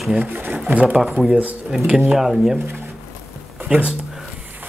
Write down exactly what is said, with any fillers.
W zapachu jest genialnie. Jest